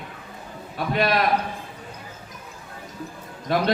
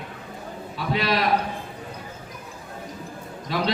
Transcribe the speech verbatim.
आपल्या